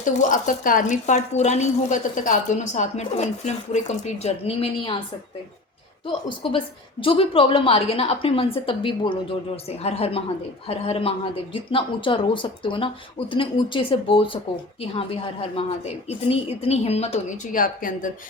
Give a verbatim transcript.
तो वो आपका कार्मिक पार्ट पूरा नहीं होगा तब तक आप दोनों साथ में ट्विन फ्लेम पूरे कंप्लीट जर्नी में नहीं आ सकते। तो उसको बस जो भी प्रॉब्लम आ रही है ना अपने मन से तब भी बोलो जोर जोर से, हर हर महादेव, हर हर महादेव। जितना ऊंचा रो सकते हो ना उतने ऊंचे से बोल सको कि हाँ भी हर हर महादेव। इतनी इतनी हिम्मत होनी चाहिए आपके अंदर